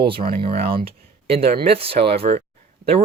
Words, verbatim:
running around. In their myths, however,